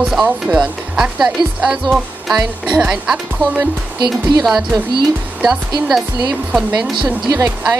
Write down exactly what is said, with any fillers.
muss aufhören. ACTA ist also ein, ein Abkommen gegen Piraterie, das in das Leben von Menschen direkt ein